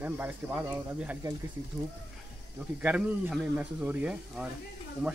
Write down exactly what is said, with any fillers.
बारिश के बाद, और अभी हल्की हल्की सी धूप जो कि गर्मी हमें महसूस हो रही है और